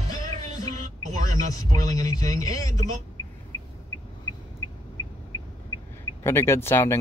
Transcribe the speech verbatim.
Don't worry, I'm not spoiling anything. And the mo- Pretty good sounding.